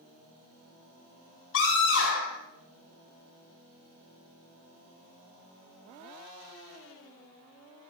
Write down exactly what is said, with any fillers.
(no speech)